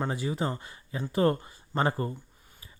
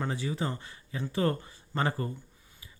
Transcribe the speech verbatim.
మన జీవితం ఎంతో మనకు